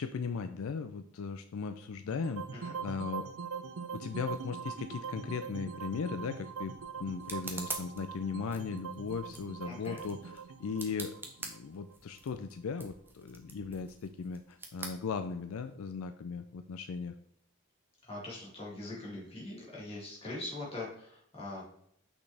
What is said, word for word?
Вообще понимать, да, вот, э, что мы обсуждаем. А, у тебя вот, может, есть какие-то конкретные примеры, да, как ты, м, проявляешь там знаки внимания, любовь, свою Мгм. заботу. И, м, вот что для тебя вот, э, является такими, а, главными, да, знаками в отношениях? А то, что это язык любви, а есть, скорее всего, это, а